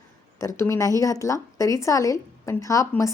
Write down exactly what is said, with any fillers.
तर तुम्ही नाही घातला तरी चालेल, पण हा मसाला